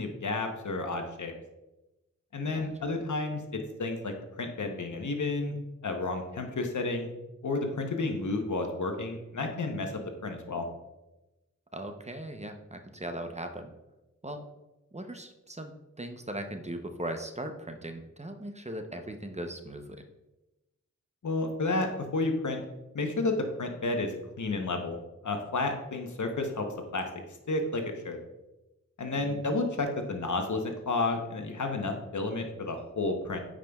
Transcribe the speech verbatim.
gaps or odd shapes. And then other times it's things like the print bed being uneven, a wrong temperature setting, or the printer being moved while it's working, and that can mess up the print as well. Okay, yeah, I can see how that would happen. Well, what are s- some things that I can do before I start printing to help make sure that everything goes smoothly? Well, for that, before you print, make sure that the print bed is clean and level. A flat, clean surface helps the plastic stick like it should. And then double check that the nozzle isn't clogged and that you have enough filament for the whole print.